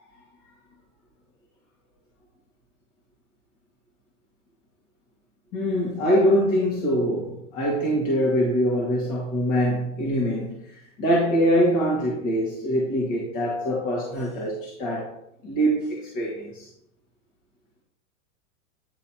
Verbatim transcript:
Hmm, I don't think so. I think there will be always a human element that A I can't replace, replicate. That's a personal touch, that lived experience.